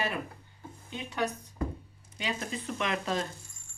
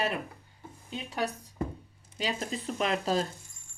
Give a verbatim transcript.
yarım bir tas veya da bir su bardağı